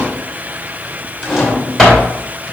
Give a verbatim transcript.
(no speech)